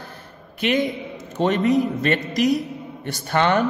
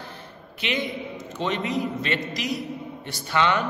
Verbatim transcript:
कि कोई भी व्यक्ति, स्थान